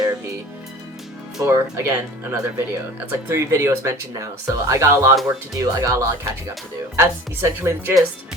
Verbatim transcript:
therapy for, again, another video. That's like three videos mentioned now, so I got a lot of work to do. I got a lot of catching up to do. That's essentially the gist.